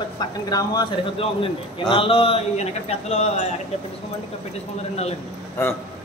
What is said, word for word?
పక్కన గ్రామం సరిహద్దులో ఉందండి. ఇన్నాళ్ళు వెనక పెద్దలు ఎక్కడ పెట్టేసుకోమంటే ఇక్కడ పెట్టేసుకున్నారండి వాళ్ళండి.